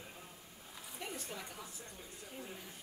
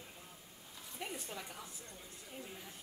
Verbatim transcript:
I think it's got like a hot.